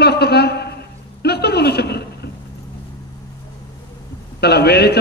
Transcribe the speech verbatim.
असतो का? नसतो बोलू शकत. चला वेळेचा